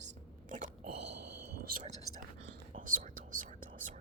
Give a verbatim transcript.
like all sorts of stuff, all sorts, all sorts, all sorts.